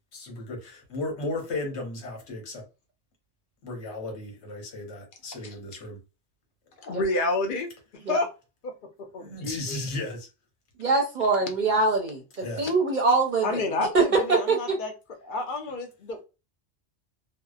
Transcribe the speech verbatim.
super good. More more fandoms have to accept reality, and I say that sitting in this room. Reality? Yeah. Yes. Yes, Lauren, reality. The yes. thing we all live I in. I mean, I'm not that... I don't know. It's the,